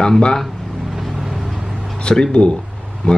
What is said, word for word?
tambah seribu.